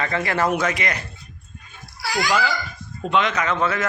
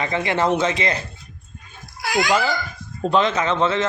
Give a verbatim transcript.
કાકા કે ના ઊંઘા કે ઊભા ઊભા કાકા ભગા